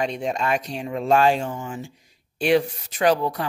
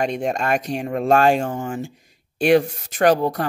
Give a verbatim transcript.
that I can rely on if trouble comes.